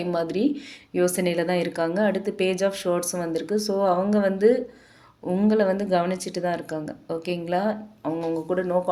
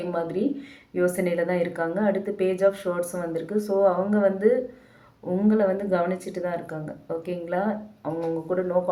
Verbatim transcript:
மாதிரி யோசனையில் தான் இருக்காங்க. அடுத்து பேஜ் ஆஃப் ஷோர்ட்ஸும் வந்திருக்கு. ஸோ அவங்க வந்து உங்களை வந்து கவனிச்சுட்டு தான் இருக்காங்க. ஓகேங்களா? அவங்க உங்க கூட நோ